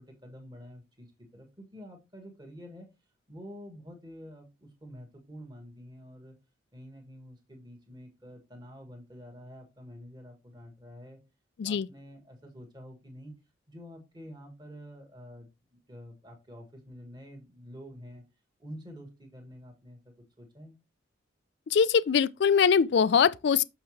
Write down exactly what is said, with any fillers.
छोटे कदम बढ़ाएँ उस चीज़ की तरफ, क्योंकि आपका जो करियर है, वो बहुत अ, आप उसको महत्वपूर्ण मानती हैं और कहीं न कहीं उसके बीच में एक तनाव बनता जा रहा है, आपका मैनेजर आपको डाँट रहा है, तो जी। आपने ऐसा सोचा हो कि नहीं, जो आपके यहाँ पर अ, ज आपके ऑफ़िस में जो नए लोग हैं, उनसे दोस्ती करने का आपने ऐसा कुछ सोचा है? जी, जी, बिल्कुल मैंने बहुत कोशिश